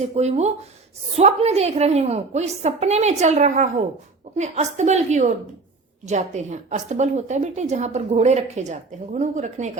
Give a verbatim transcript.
कोई वो स्वप्न देख रहे हो, कोई सपने में चल रहा हो, अपने अस्तबल की ओर जाते हैं। अस्तबल होता है बेटे जहां पर घोड़े रखे जाते हैं, घोड़ों को रखने का